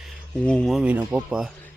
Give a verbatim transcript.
હું મમ્મી ને પપ્પા